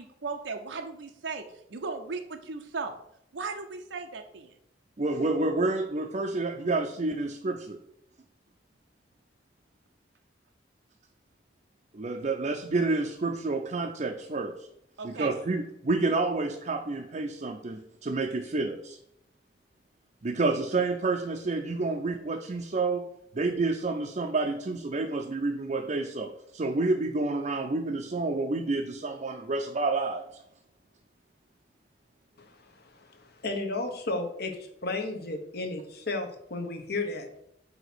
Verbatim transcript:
quote that? Why do we say you're going to reap what you sow? Why do we say that then? Well, where, where, where, where first you got to see it in Scripture. Let, let, let's get it in scriptural context first. Okay. Because we, we can always copy and paste something to make it fit us. Because the same person that said you're going to reap what you sow, they did something to somebody too, so they must be reaping what they sow. So we'll be going around reaping and sowing what we did to someone the rest of our lives. And it also explains it in itself when we hear that.